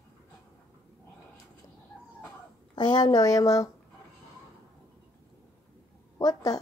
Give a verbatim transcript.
I have no ammo. What the?